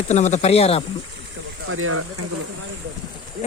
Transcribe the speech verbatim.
ಮತ್ತೆ ಪರಿಹಾರ ಪರಿಹಾರ